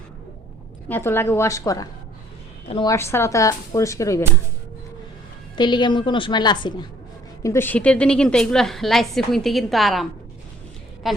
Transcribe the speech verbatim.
এত লাগে ওয়াশ করা, কারণ ওয়াশ ছাড়া তা পরিষ্কার হইবে না। তেল লিগে আমি কোনো সময় লাসি না, কিন্তু শীতের দিনে কিন্তু এগুলো লাইসি খুঁজতে কিন্তু আরাম।